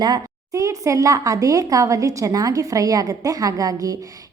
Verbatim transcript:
Seeds ಎಲ್ಲ ಅದೇ ಕಾವಲ್ಲಿ ಚೆನ್ನಾಗಿ ಫ್ರೈ ಆಗುತ್ತೆ. ಹಾಗಾಗಿ